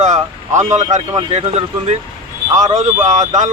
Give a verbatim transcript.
ఆందోళన కార్యక్రమాలు చేయడం జరుగుతుంది. ఆ రోజు దానిలో